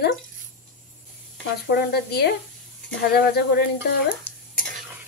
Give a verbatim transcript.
না পাঁচফোড়নটা দিয়ে ভাজা ভাজা করে নিতে হবে।